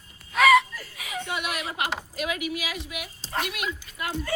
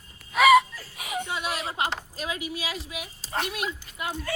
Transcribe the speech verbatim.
চলো এবার এবার রিমি আসবে। রিমি কাম